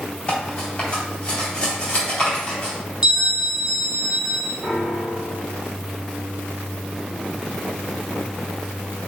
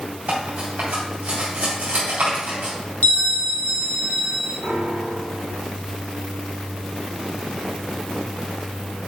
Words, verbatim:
(no speech)